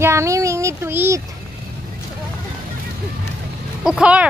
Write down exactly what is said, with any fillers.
Yummy, we need to eat. Ukar.